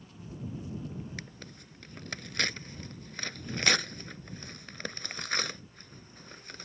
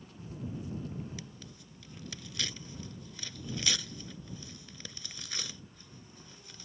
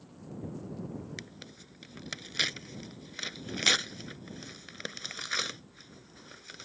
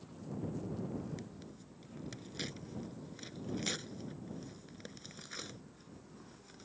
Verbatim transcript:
(no speech)